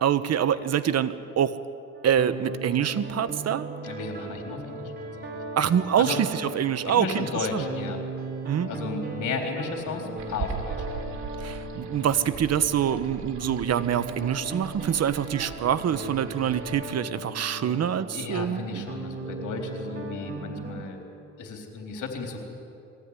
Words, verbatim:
Ah, okay, aber seid ihr dann auch, äh, mit englischen Parts da? Ja, wir machen eigentlich nur auf Englisch tatsächlich. Ach, n Also, ausschließlich auf Englisch. Ah, Englisch okay, und Deutsch, interessant. ja. Mhm. Also, mehr englische Songs, paar auf Deutsch. W was gibt dir das so m m so, ja, mehr auf Englisch zu machen? Findest du einfach, die Sprache ist von der Tonalität vielleicht einfach schöner als, Ja, ähm finde ich schon. Also, bei Deutsch ist es irgendwie manchmal ist es irgendwie es hört sich nicht so